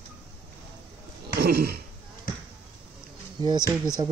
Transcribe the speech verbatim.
ये ऐसे जैसा